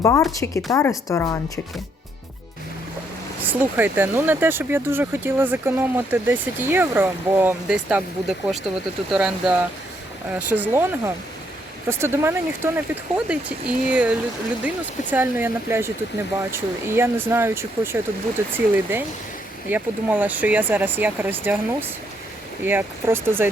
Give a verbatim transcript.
барчики та ресторанчики. Слухайте, ну не те, щоб я дуже хотіла зекономити десять євро, бо десь так буде коштувати тут оренда шезлонга. Просто до мене ніхто не підходить, і людину спеціально я на пляжі тут не бачу. І я не знаю, чи хочу я тут бути цілий день. Я подумала, що я зараз як роздягнусь, як просто зайду